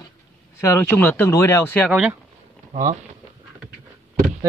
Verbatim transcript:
Xe nói chung là tương đối đều xe các bác nhá. Đó.